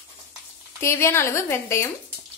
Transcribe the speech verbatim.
தேவையான அளவு வெந்தயம்,